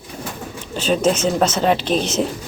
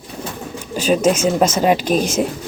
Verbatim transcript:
দেখছেন বাচ্চাটা আটকে গেছে।